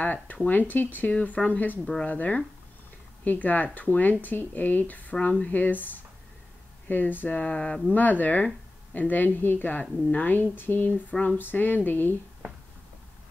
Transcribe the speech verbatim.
got twenty-two from his brother. He got twenty-eight from his his uh, mother, and then he got nineteen from Sandy.